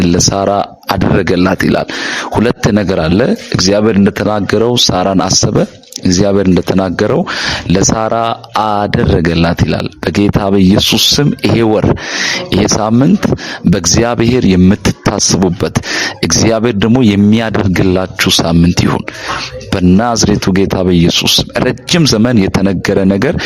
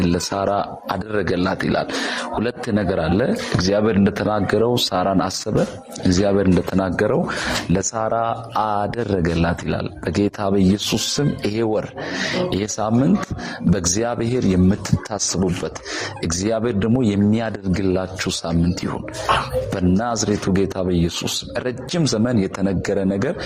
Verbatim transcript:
ለሳራ አደረገላት ይላል። ሁለት ነገር አለ። እግዚአብሔር እንደተናገረው ሳራን አሰበ፣ እግዚአብሔር እንደተናገረው ለሳራ አደረገላት ይላል። በጌታ በኢየሱስ ስም ይሄ ወር ይሄ ሳምንት በእግዚአብሔር የምትታስቡበት እግዚአብሔር ደግሞ የሚያደርግላችሁ ሳምንት ይሁን በናዝሬቱ ጌታ በኢየሱስ። ረጅም ዘመን የተነገረ ነገር